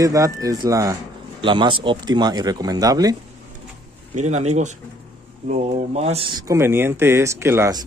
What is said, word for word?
edad es la, la más óptima y recomendable. Miren amigos, lo más conveniente es que las